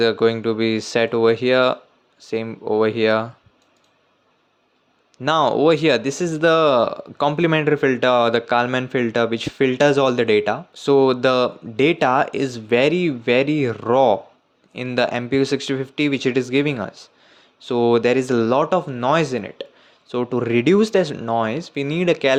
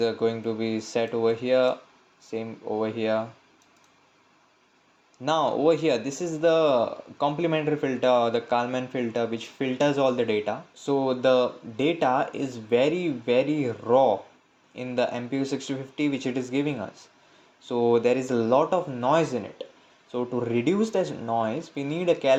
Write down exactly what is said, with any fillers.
are going to be set over here, same over here. Now over here, this is the complementary filter or the Kalman filter, which filters all the data. So the data is very very raw in the M P U sixty fifty which it is giving us. So there is a lot of noise in it. So to reduce this noise, we need a cal